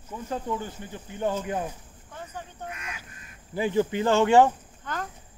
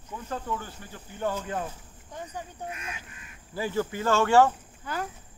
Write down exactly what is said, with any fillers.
कौन सा तोड़ उसमें जो पीला हो गया हो? कौन सा भी तोड़ लो? नहीं, जो पीला हो गया हो। हाँ?